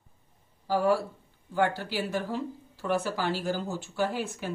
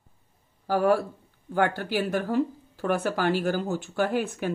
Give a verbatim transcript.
अब वाटर के अंदर हम थोड़ा सा पानी गर्म हो चुका है, इसके अंदर